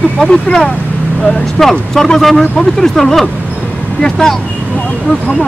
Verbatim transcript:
पवित्र स्थल सर्वजन पवित्र स्थल हो त्यस्ता